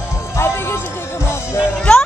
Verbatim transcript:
I think you should take them off. Don't